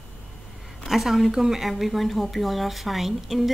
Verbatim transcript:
Assalamualaikum everyone, hope you all are fine. In